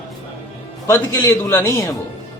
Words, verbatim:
पद के लिए दूल्हा नहीं है वो।